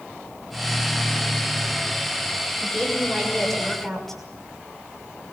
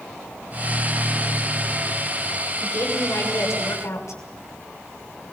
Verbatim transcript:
I gave you an idea to work out.